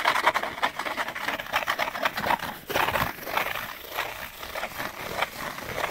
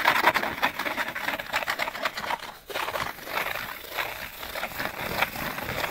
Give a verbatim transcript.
(no speech)